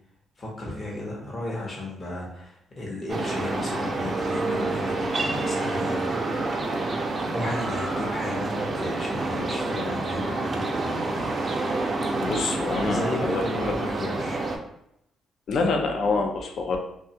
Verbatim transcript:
فكر فيها كده، رايح عشان بقى القرش ده مثلا بيتغير وهنا مسافة واحد هيجيب حاجة متقلقش مش فارقة معاه. بص هو زي ما انا بقول لك ما تجيبش. لا لا لا هو بص هو